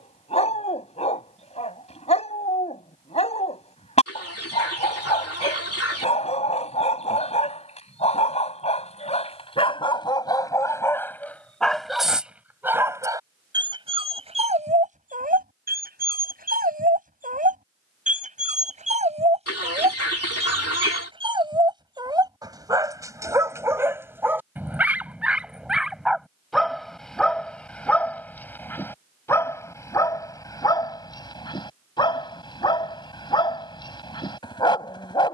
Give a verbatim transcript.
(no speech)